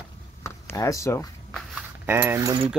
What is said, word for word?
as so. And when you go